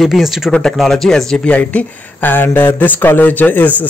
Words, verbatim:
J B Institute of Technology, S J B I T, and uh, this college is